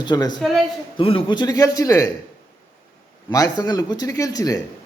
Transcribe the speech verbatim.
চলে এসো। তুমি লুকোচুরি খেলছিলে? মায়ের সঙ্গে লুকোচুরি খেলছিলে?